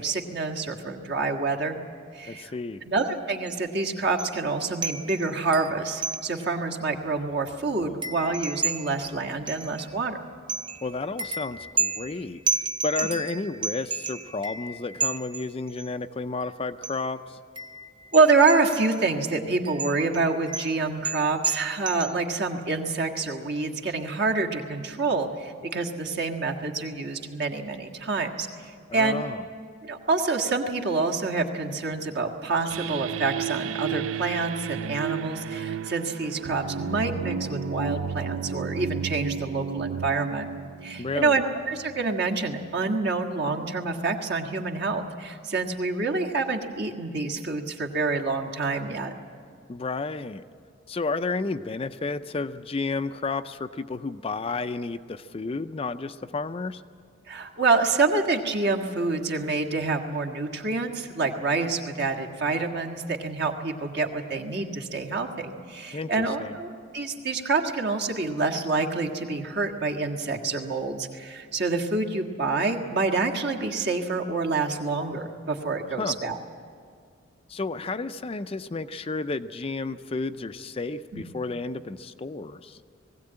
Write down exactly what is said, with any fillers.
sickness or for dry weather. I see. Another thing is that these crops can also mean bigger harvests, so farmers might grow more food while using less land and less water. Well, that all sounds great. But are there any risks or problems that come with using genetically modified crops? Well, there are a few things that people worry about with G M crops, uh, like some insects or weeds getting harder to control because the same methods are used many, many times. And Oh, you know, also, some people also have concerns about possible effects on other plants and animals, since these crops might mix with wild plants or even change the local environment. You know, and really? others are going to mention unknown long term effects on human health, since we really haven't eaten these foods for very long time yet. Right. So are there any benefits of G M crops for people who buy and eat the food, not just the farmers? Well, some of the G M foods are made to have more nutrients, like rice with added vitamins that can help people get what they need to stay healthy. And also, Interesting. these, these crops can also be less likely to be hurt by insects or molds. So the food you buy might actually be safer or last longer before it goes Huh. bad. So how do scientists make sure that G M foods are safe before they end up in stores?